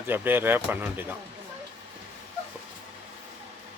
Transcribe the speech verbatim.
அப்படியே ரேப் பண்ண வேண்டியதான்.